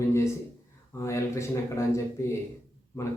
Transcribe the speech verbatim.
phone చేసి electrician ఎక్కడ అని చెప్పి మనకు